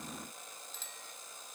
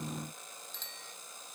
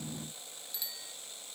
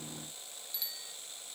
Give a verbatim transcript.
(no speech)